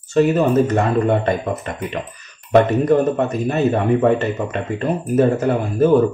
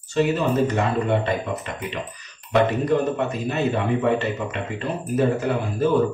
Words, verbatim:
So இது வந்து கிளாண்டுலா type of டப்பிட்டோம். But இங்கே வந்து பார்த்தீங்கன்னா இது அமீபாய்ட் டைப் ஆஃப் டப்பிட்டோம். இந்த இடத்துல வந்து ஒரு